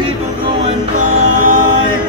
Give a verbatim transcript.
People going by.